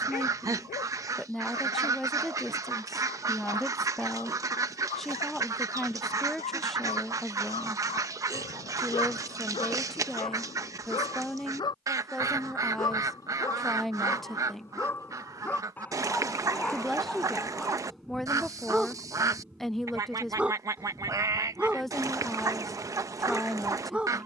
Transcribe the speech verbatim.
Maybe. But now that she was at a distance, beyond its spell, she thought with a kind of spiritual shudder of Rome. She lived from day to day, postponing, closing her eyes, trying not to think. He blushed again, more than before, and he looked at his wife, closing her eyes, trying not to think.